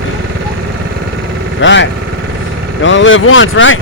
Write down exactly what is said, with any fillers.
Right. You only live once, right?